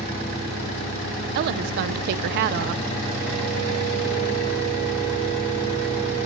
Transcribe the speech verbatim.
Ellen has gone to take her hat off.